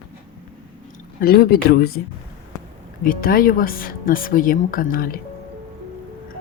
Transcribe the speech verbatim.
Любі друзі, вітаю вас на своєму каналі.